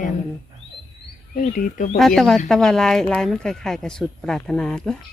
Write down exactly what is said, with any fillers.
เออดีตัวบ่เอียนอ่ะแต่ว่าแต่ว่าลายลายมันคล้ายๆกับสุดปรารถนาด้วย